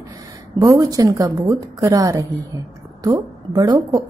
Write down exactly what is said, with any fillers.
बहुवचन का बोध करा रही है। तो बड़ों को